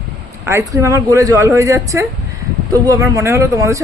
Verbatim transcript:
ice cream আমার গলে জল হয়ে যাচ্ছে, তবু আমার মনে হলো তোমাদের